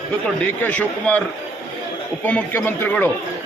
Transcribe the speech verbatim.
ಇವತ್ತು D K Shivakumar ಉಪಮುಖ್ಯಮಂತ್ರಿಗಳು